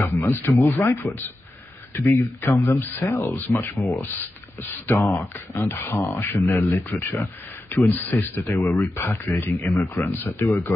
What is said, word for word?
governments to move rightwards, to become themselves much more st- stark and harsh in their literature, to insist that they were repatriating immigrants, that they were going